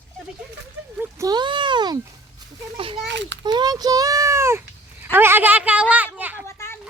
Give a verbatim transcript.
Tabi dyan, tabi dyan. Makin. Okay, maingay. Ay, Makin. Ay, aga-akawa niya.